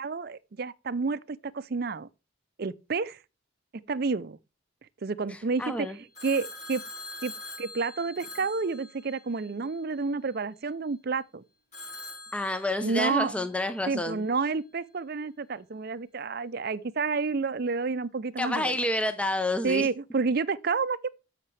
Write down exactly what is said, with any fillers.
ya está muerto y está cocinado. El pez está vivo. Entonces, cuando tú me Ah, dijiste, bueno. ¿qué, qué, qué, qué plato de pescado? Yo pensé que era como el nombre de una preparación de un plato. Ah, bueno, sí tienes No, razón, tienes tipo, razón. no el pez por venirse tal. Si me hubieras dicho, ah, ya, quizás ahí lo- le doy un poquito más Capaz de ahí vuelta. le hubiera dado, sí. Sí, porque yo pescado más que